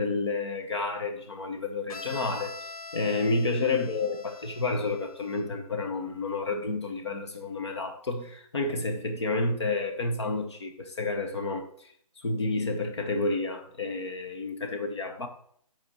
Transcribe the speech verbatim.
delle gare, diciamo, a livello regionale. E mi piacerebbe partecipare, solo che attualmente ancora non, non ho raggiunto un livello secondo me adatto, anche se effettivamente pensandoci queste gare sono suddivise per categoria, e in categoria B A